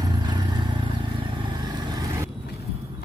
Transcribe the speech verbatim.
(no speech)